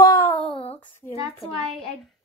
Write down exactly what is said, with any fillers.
box. Really That's pretty. why I